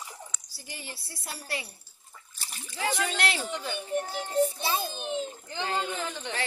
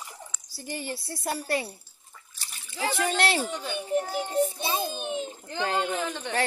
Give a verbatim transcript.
Sige, you see something. What's your name? Skyler.